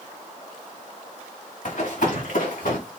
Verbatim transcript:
(no speech)